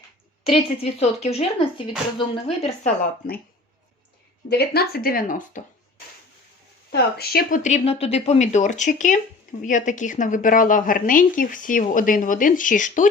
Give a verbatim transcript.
тридцять відсотків жирності від Розумний Вибір салатний. дев'ятнадцять дев'яносто. Так, ще потрібно туди помідорчики. Я таких навибирала гарненьких, всі один в один, шість штучок.